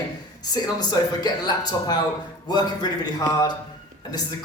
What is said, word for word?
sitting on the sofa, getting the laptop out, working really, really hard, and this is a